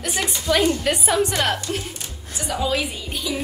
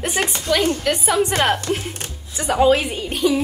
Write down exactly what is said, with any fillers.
This explains, this sums it up. Just always eating.